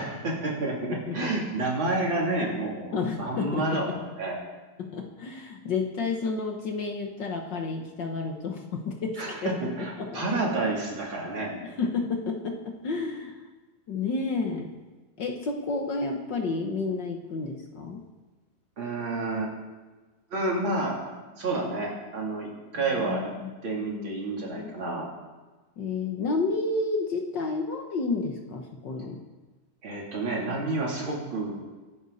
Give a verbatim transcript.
名前がね、もうまんまだもんね。絶対その地名言ったら彼行きたがると思うんですけど。パラダイスだからね。ねえ。え、そこがやっぱりみんな行くんですか？うーん、うん、まあ、そうだね。あの、一回は行ってみていいんじゃないかな。えー波自体はいいんですか、そこの。えっとね、波はすごく